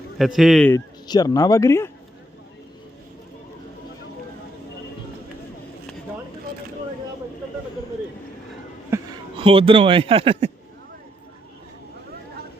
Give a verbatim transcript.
ਇੱਥੇ ਝਰਨਾ ਵਗ ਰਿਹਾ। ਉਧਰੋਂ ਆਏ ਯਾਰ